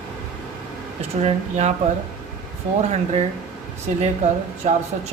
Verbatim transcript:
student यहाँ पर चार सौ से लेकर चार सौ